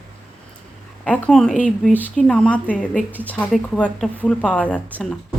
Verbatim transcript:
এখন এই বৃষ্টি নামাতে দেখছি ছাদে খুব একটা ফুল পাওয়া যাচ্ছে না।